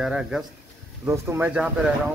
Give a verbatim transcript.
ग्यारह अगस्त दोस्तों मैं जहाँ पे रह रहा हूँ